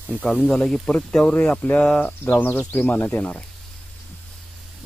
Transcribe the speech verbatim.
आणि काढून झाला की परत त्यावर आपल्या द्रावणाचा स्प्रे मारण्यात येणार आहे.